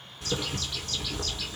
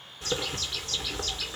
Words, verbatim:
(no speech)